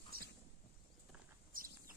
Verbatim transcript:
(no speech)